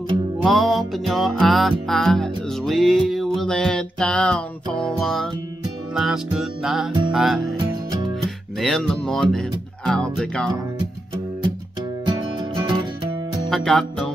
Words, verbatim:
Open your eyes, we will lay down for one last good night, and in the morning I'll be gone. I got no